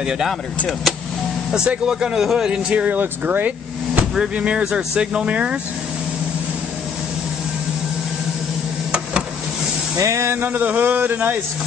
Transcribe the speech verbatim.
The odometer too. Let's take a look under the hood. Interior looks great. Rear view mirrors are signal mirrors. And under the hood, a nice